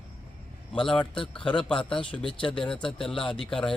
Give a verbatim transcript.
मला वाटतं खरं पाहता शुभेच्छा देण्याचा त्यांना अधिकार आहे.